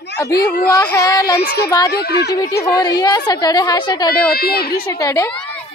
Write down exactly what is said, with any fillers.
अभी हुआ है लंच के बाद ये एक्टिविटी हो रही है। सैटरडे हर सैटरडे होती है, एवरी सैटरडे।